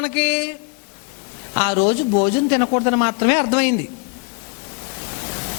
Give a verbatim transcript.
మనకి ఆ రోజు భోజనం తినకూడదని మాత్రమే అర్థమైంది.